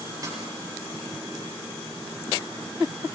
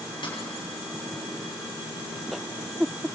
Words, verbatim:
(no speech)